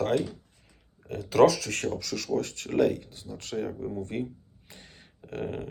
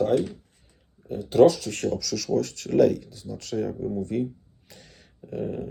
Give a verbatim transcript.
tutaj troszczy się o przyszłość Lei, to znaczy jakby mówi,